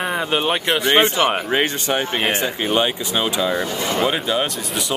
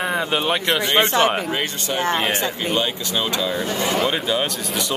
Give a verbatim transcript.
Ah, the like a snow tire. Razor siping, yeah. Exactly, like a snow tire. What it does is the